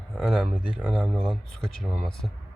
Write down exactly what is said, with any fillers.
önemli değil. Önemli olan su kaçırmaması.